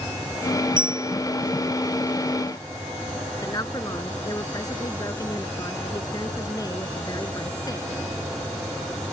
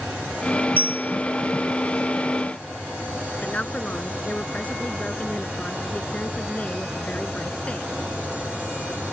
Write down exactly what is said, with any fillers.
But not for long. They were presently broken in upon, and the appearance of May with a very bright face.